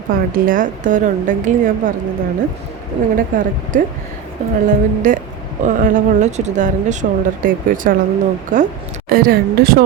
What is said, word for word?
പാടില്ലാത്തവരുണ്ടെങ്കിൽ ഞാൻ പറഞ്ഞതാണ്. നിങ്ങളുടെ കറക്റ്റ് അളവിൻ്റെ അളവുള്ള ചുരിദാറിൻ്റെ ഷോൾഡർ ടേപ്പ് വെച്ച് അളന്ന് നോക്കുക. രണ്ട് ഷോ